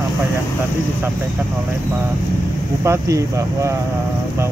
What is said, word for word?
Apa yang tadi disampaikan oleh Pak Bupati bahwa bahwa